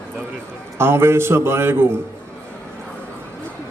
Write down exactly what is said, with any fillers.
ആവേശദായകവും